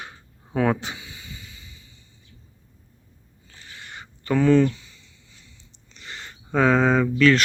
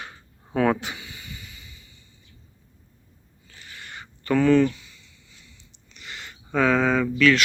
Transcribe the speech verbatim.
От. Тому е, більш